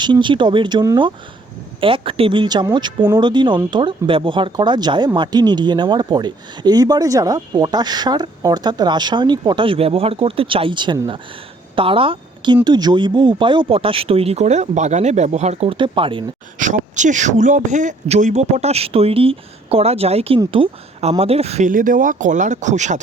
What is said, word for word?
ইঞ্চি টবের জন্য এক টেবিল চামচ পনেরো দিন অন্তর ব্যবহার করা যায় মাটি নিড়িয়ে নেওয়ার পরে। এইবারে যারা পটাশ সার অর্থাৎ রাসায়নিক পটাশ ব্যবহার করতে চাইছেন না, তারা কিন্তু জৈব উপায়েও পটাশ তৈরি করে বাগানে ব্যবহার করতে পারেন। সবচেয়ে সুলভে জৈব পটাশ তৈরি করা যায় কিন্তু আমাদের ফেলে দেওয়া কলার খোসা